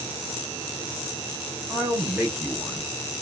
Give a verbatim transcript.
I'll make you one.